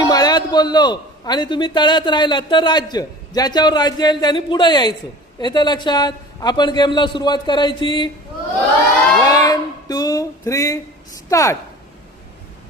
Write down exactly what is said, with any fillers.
मळ्यात बोललो आणि तुम्ही तळ्यात राहिलात तर राज्य, ज्याच्यावर राज्य येईल त्यांनी पुढे यायचं. येतं लक्षात? आपण गेमला सुरुवात करायची. One two three start.